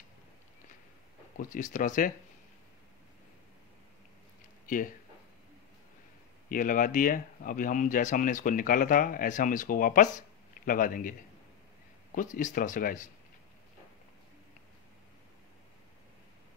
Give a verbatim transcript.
कुछ इस तरह से ये ये लगा दी है। अभी हम जैसा हमने इसको निकाला था ऐसे हम इसको वापस लगा देंगे कुछ इस तरह से गाइस।